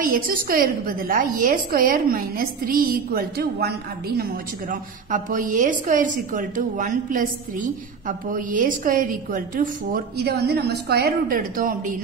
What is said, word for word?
x ஸ்கொயருக்கு பதிலா a square minus three equal to one அப்படி நம்ம வச்சுக்கிறோம். அப்போ a square equal to one plus three, அப்போ a square equal to four. இதை வந்து நம்ம ஸ்கொயர் ரூட் எடுத்தோம் அப்படின்னா